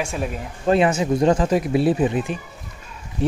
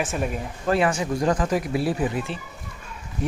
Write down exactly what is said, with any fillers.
कैसे लगे हैं। और यहाँ से गुजरा था तो एक बिल्ली फिर रही थी।